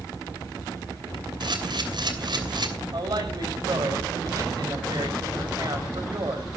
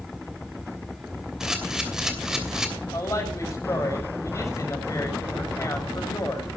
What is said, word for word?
A likely story from the Indian American town for yours.